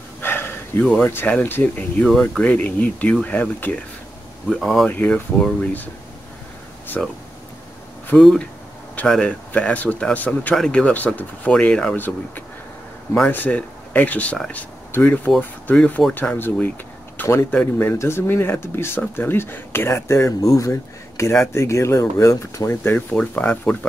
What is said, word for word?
You are talented and you are great and you do have a gift. We're all here for a reason. So, food, try to fast without something. Try to give up something for forty-eight hours a week. Mindset, exercise, three to four, three to four times a week, twenty, thirty minutes. Doesn't mean it have to be something. At least get out there moving. Get out there, get a little rhythm for twenty, thirty, forty-five, forty-five.